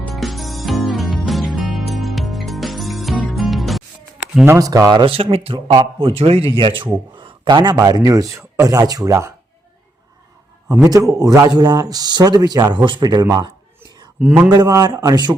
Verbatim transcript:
નમસ્કાર દર્શક મિત્રો, આપ જોઈ રહ્યા છો કાના બાર ન્યૂઝ રાજુલા. મિત્રો, રાજુલા સદવિચાર હોસ્પિટલમાં મંગળવાર અને શુક્રવાર